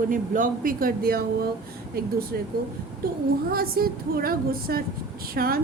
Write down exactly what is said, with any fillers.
ने ब्लॉक भी कर दिया हुआ एक दूसरे को, तो वहाँ से थोड़ा गुस्सा शांत